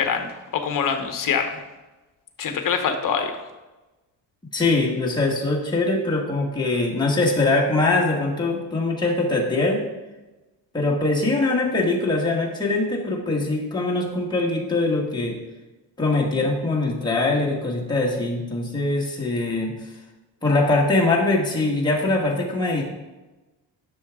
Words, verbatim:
esperando o como lo anunciaron. Siento que le faltó algo. Sí, o sea, estuvo chévere, pero como que no sé, esperar más, de pronto tuve mucha expectativa, pero pues sí, una buena película, o sea, no excelente, pero pues sí, como menos cumple algo de lo que prometieron como en el tráiler y cositas así, entonces, eh, por la parte de Marvel, sí, ya por la parte como de